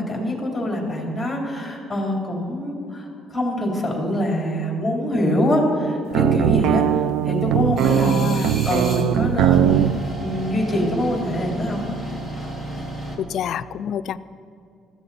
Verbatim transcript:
Cảm giác của tôi là bạn đó, ờ, cũng không thực sự là muốn hiểu á, kiểu, kiểu vậy á. Thì tôi cũng hông biết là, ừ, mình có nên, ừm, duy trì cái mối quan hệ này nữa hông? Ôi chà, cũng hơi căng.